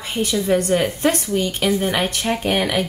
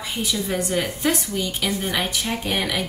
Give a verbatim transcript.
patient visit this week, and then I check in again